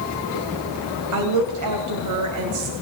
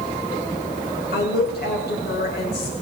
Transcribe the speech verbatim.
I looked after her and